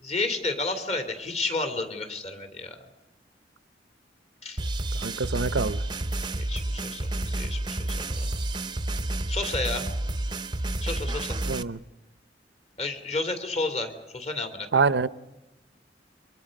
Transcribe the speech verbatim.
Ziyech de Galatasaray'da hiç varlığını göstermedi ya. Kanka sana kaldı. Ziyech mi Sosa? Ziyech mi Sosa? Sosa ya. Sosa Sosa. Hmm. Josef de Souza. Sosa ne amına? Aynen.